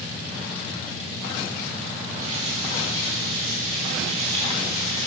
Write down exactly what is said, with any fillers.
(no speech)